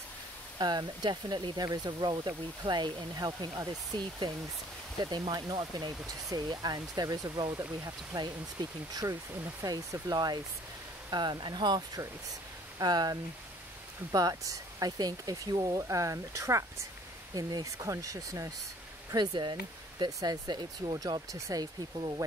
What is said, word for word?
um, definitely there is a role that we play in helping others see things that they might not have been able to see, and there is a role that we have to play in speaking truth in the face of lies um, and half-truths. Um, but I think if you're um, trapped in this consciousness prison that says that it's your job to save people or